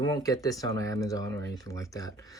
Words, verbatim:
You won't get this on Amazon or anything like that.